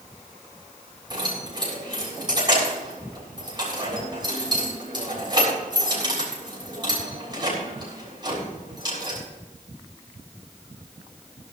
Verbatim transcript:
(no speech)